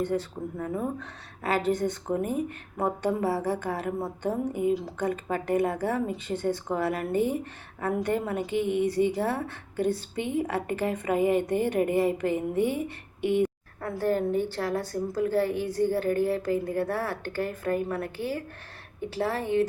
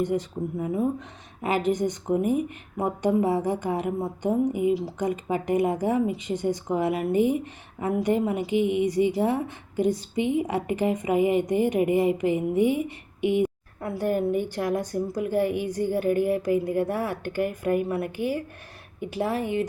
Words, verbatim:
చేసేసుకుంటున్నాను. యాడ్ చేసేసుకొని మొత్తం బాగా కారం మొత్తం ఈ ముక్కలకి పట్టేలాగా మిక్స్ చేసేసుకోవాలండి. అంతే, మనకి ఈజీగా క్రిస్పీ అరటికాయ ఫ్రై అయితే రెడీ అయిపోయింది. ఈ అంతే అండి, చాలా సింపుల్గా ఈజీగా రెడీ అయిపోయింది కదా అరటికాయ ఫ్రై మనకి. ఇట్లా ఈ